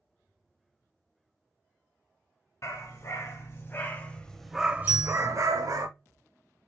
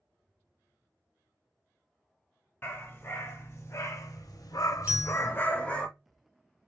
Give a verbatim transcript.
(no speech)